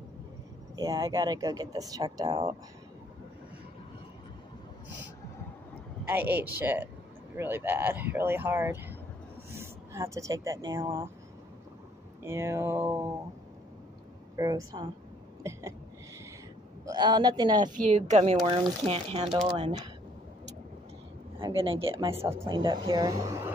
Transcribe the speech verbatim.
Yeah, I gotta go get this checked out. I ate shit really bad, really hard. I have to take that nail off. Ew. Gross, huh? Well, nothing a few gummy worms can't handle, and I'm gonna get myself cleaned up here.